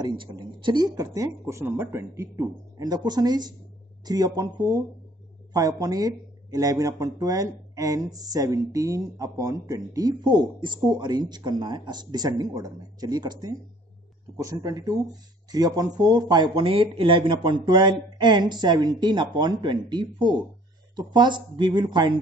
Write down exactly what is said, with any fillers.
Arrange कर लेंगे। चलिए करते हैं question number twenty two and the question is three upon four, five upon eight, eleven upon twelve and seventeen upon twenty four. इसको arrange करना है डिसेंडिंग ऑर्डर में। चलिए करते हैं। तो question twenty two, three upon four, five upon eight, eleven upon twelve and seventeen upon twenty four. तो first we will find